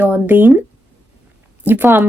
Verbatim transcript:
один. І вам